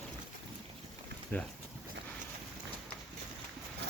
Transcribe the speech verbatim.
Ya.